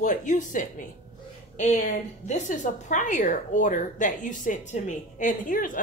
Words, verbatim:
what you sent me. And this is a prior order that you sent to me. And here's a